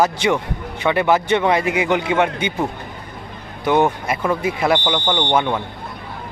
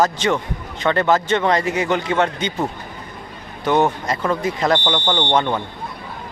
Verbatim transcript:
বাহ্য শটে বাহ্য এবং এদিকে গোলকিপার দীপু। তো এখন অবধি খেলা ফলাফল ওয়ান ওয়ান।